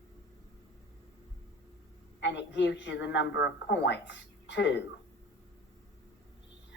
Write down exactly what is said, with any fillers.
And it gives you the number of points too.